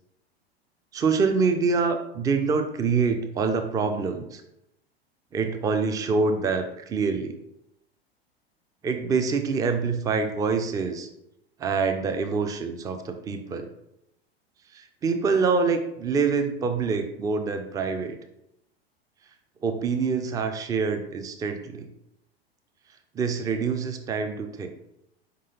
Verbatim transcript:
Social media did not create all the problems, it only showed them clearly. It basically amplified voices and the emotions of the people. People now like live in public more than private. Opinions are shared instantly. This reduces time to think.